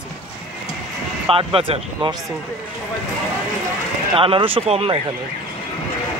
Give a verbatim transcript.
পাট বাজার নরসিংদী। আনারসও কম না এখানে।